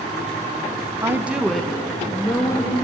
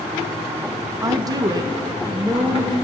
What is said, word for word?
I do it. No